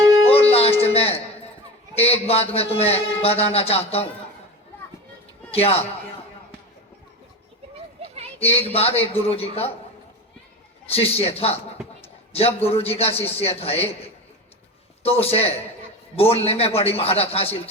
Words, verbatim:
और लास्ट में एक बात मैं तुम्हें बताना चाहता हूं। क्या? एक बार एक गुरुजी का शिष्य था। जब गुरुजी का शिष्य था एक, तो उसे बोलने में बड़ी महारत हासिल